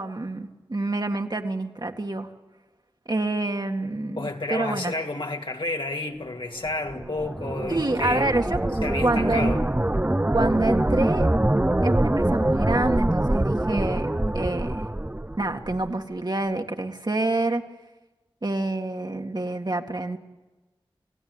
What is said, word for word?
meramente administrativo. ¿Vos Eh, pero esperabas hacer bueno, algo más de carrera ahí, progresar un poco y sí, a ver, que se yo había cuando, estancado? en- cuando entré es una empresa muy grande, entonces dije, eh, nada, tengo posibilidades de crecer, eh, de, de aprender